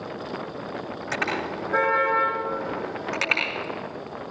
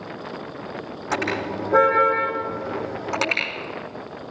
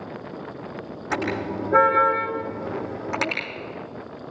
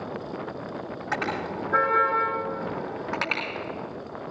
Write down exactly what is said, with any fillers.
(no speech)